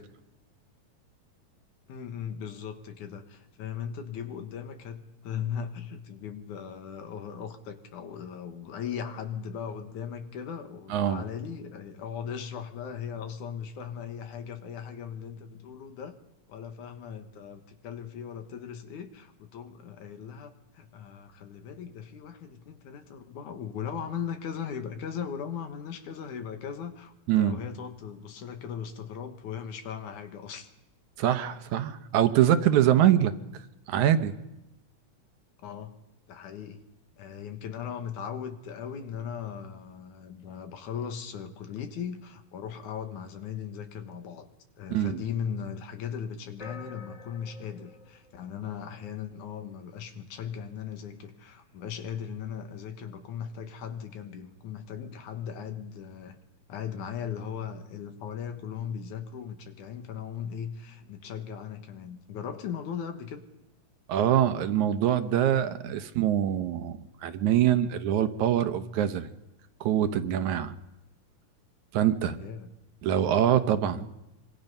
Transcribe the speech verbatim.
مم، بالظبط كده. فاهم، انت تجيبه قدامك هت تجيب آه، اختك او او اي حد بقى قدامك كده، اه. وتعالى لي اقعد اشرح بقى. هي اصلا مش فاهمه اي حاجه في اي حاجه من اللي انت بتقوله ده، ولا فاهمه انت بتتكلم فيه ولا بتدرس ايه. وتقوم قايل لها آه خلي بالك ده في واحد اتنين تلاته اربعه، ولو عملنا كذا هيبقى كذا، ولو ما عملناش كذا هيبقى كذا وبتاع. وهي امم. تقعد تبص لك كده باستغراب وهي مش فاهمه حاجه اصلا. صح صح، او تذاكر لزمايلك عادي. اه ده حقيقي. آه، يمكن انا متعود قوي ان انا ب- بخلص كليتي واروح اقعد مع زمايلي نذاكر مع بعض. آه، فدي امم. من الحاجات اللي بتشجعني لما اكون مش قادر. يعني انا احيانا اه ما بقاش متشجع ان انا اذاكر، ما بقاش قادر ان انا اذاكر، بكون محتاج حد جنبي، بكون محتاج حد قاعد آه، قاعد معايا، اللي هو اللي حواليا كلهم بيذاكروا متشجعين، فانا اقوم ايه متشجع انا كمان. جربت الموضوع ده قبل كده؟ اه، الموضوع ده اسمه علميا اللي هو الباور اوف جاذرينج، قوة الجماعة. فانت ياه. لو اه طبعا